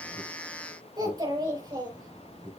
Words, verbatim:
It can refill.